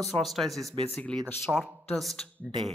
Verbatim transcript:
solstice is basically the shortest day.